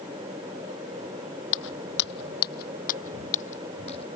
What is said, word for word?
(no speech)